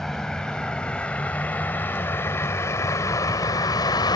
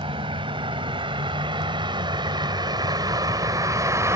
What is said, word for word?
(no speech)